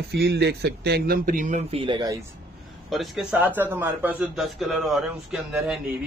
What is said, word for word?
Feel देख सकते हैं, एकदम प्रीमियम फील है गाइस। और इसके साथ साथ हमारे पास जो दस कलर और है उसके अंदर है नेवी